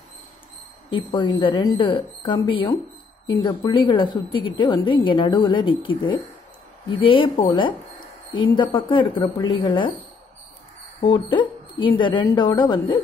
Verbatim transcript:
இப்போ இந்த ரெண்டு கம்பியும் இந்த புள்ளிகளை சுற்றிக்கிட்டு வந்து இங்கே நடுவில் நிற்கிது. இதே போல் இந்த பக்கம் இருக்கிற புள்ளிகளை போட்டு இந்த ரெண்டோட வந்து